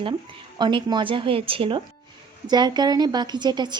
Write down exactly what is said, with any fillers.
অনেক মজা হয়েছিল, যার কারণে বাকি যেটা